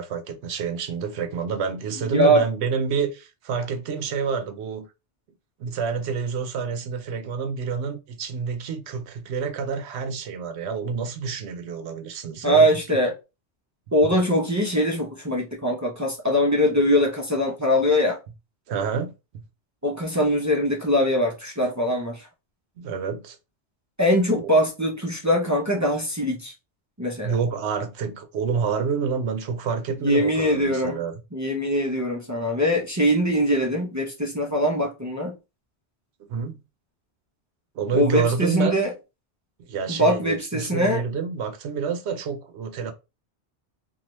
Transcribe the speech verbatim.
fark etmez şeyin içinde, fragmanda. Ben izledim de Ya ben benim bir fark ettiğim şey vardı. Bu bir tane televizyon sahnesinde fragmanın biranın içindeki köpüklere kadar her şey var ya. Onu nasıl düşünebiliyor olabilirsiniz ha ya? işte o da çok iyi. Şey de çok hoşuma gitti kanka. Kas, adamın birini dövüyor da kasadan para alıyor ya. Aha, O kasanın üzerinde klavye var, tuşlar falan var. evet. En çok bastığı tuşlar kanka daha silik mesela. Yok artık. Oğlum harbi mi lan? Ben çok fark etmedim o Yemin kadar ediyorum. mesela. Yemin ediyorum sana. Ve şeyini de inceledim. Web sitesine falan baktım da. Hı. Onu O web gördüm ben. sitesinde Ya bak şey web web sitesine sitesine girdim. Baktım biraz da çok o tele